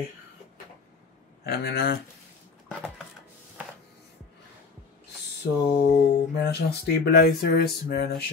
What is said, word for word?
I'm gonna so meron siyang stabilizers, meron na